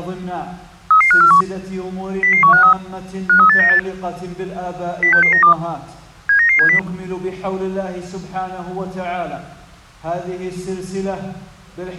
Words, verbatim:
ضمن سلسلة أمور هامة متعلقة بالآباء والأمهات، ونكمل بحول الله سبحانه وتعالى هذه السلسلة